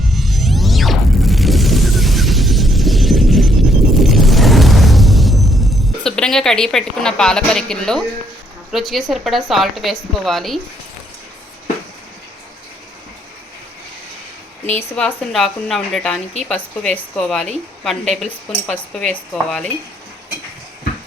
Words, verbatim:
శుభ్రంగా కడిగి పెట్టుకున్న పాల పరికిల్లో రుచికి సరిపడా సాల్ట్ వేసుకోవాలి. నీసు వాసన రాకుండా ఉండటానికి పసుపు వేసుకోవాలి. వన్ టేబుల్ స్పూన్ పసుపు వేసుకోవాలి.